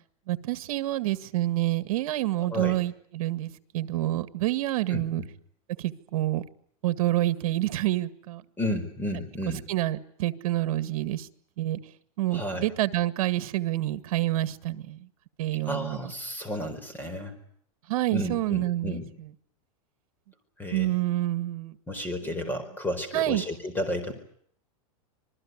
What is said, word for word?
私はですね、エーアイもはい。驚いてるんですけど、うんう VR ん。が結構驚いているというか、うんうあ、結構好んうん。きなテクノロジーでして、もう出はい。た段階ですぐに買いましたね、家庭用のもああ、の。そうなんですね。はい、うんそううんなんです。うん。へうーえ。ん。もしよければ詳しく教はい。えていただいても